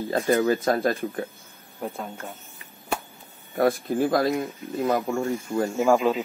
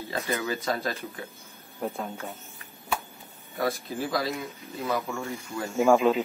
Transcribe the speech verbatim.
Ada wet sanca juga. Wet sanca. Kalau segini paling lima puluh ribuan. lima puluh ribu.